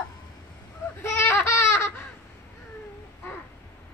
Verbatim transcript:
(no speech)